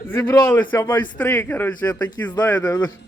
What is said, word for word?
Зібралися майстри, коротше, такі, знаєте.